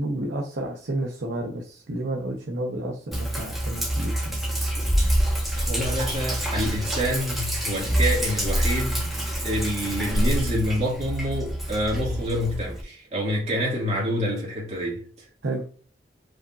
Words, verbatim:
بيأثر على السن الصغير، بس ليه ما نقولش ان هو بيأثر مثلا على السن الكبير؟ والله يا باشا الإنسان هو الكائن الوحيد اللي بينزل من بطن أمه آه، مخه غير مكتمل، أو من الكائنات المعدودة اللي في الحتة دي. حلو.